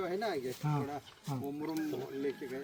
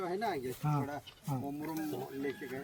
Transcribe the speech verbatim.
है ना, थोड़ा मोमरम लेके गए।